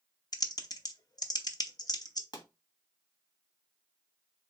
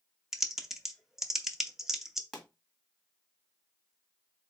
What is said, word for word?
(no speech)